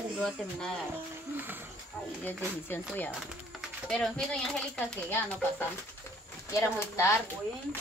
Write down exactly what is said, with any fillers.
Jugó terminar ahí es decisión suya. Pero en fin, doña Angélica, que ya no pasamos. Y era muy tarde.